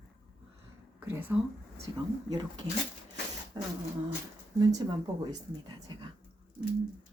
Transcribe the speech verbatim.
그래서 지금 이렇게 어, 눈치만 보고 있습니다. 제가 음.